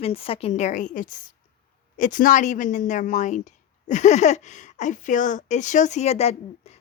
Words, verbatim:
even secondary. It's it's not even in their mind. I feel it shows here that